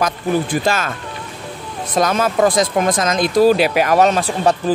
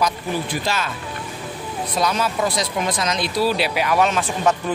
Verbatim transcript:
empat puluh juta. Selama proses pemesanan itu D P awal masuk empat puluh